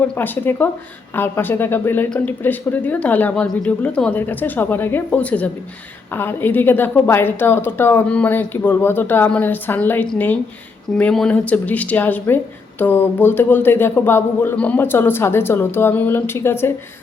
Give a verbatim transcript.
পাশে থেকো আর পাশে থাকা বেল আইকনটি প্রেস করে দিও, তাহলে আমার ভিডিওগুলো তোমাদের কাছে সবার আগে পৌঁছে যাবে। আর এইদিকে দেখো বাইরেটা অতটা মানে কি বলবো অতটা মানে সানলাইট নেই, মেয়ে মনে হচ্ছে বৃষ্টি আসবে। তো বলতে বলতেই দেখো বাবু বললো মাম্মা চলো ছাদে চলো, তো আমি বললাম ঠিক আছে।